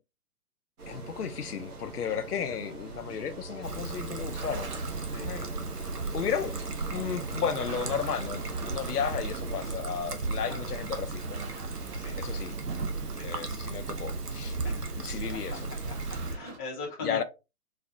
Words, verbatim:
Es un poco difícil, porque de verdad que la mayoría de cosas en Japón sí que me gustaron. Hubieron, mm, bueno, lo normal, ¿no? Uno viaja y eso pasa. Uh, hay mucha gente racista, ¿no? Eso sí, eh, eso sí me tocó. Sí viví eso. Eso cuando, Y ahora,